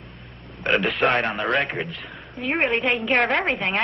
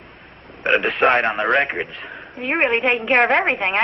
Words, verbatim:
Better decide on the records. You're really taking care of everything.